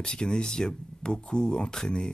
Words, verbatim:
La psychanalyse y a beaucoup entraîné.